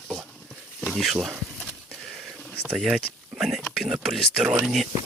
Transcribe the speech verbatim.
О, відійшло. Стоять в мене пінополістирольні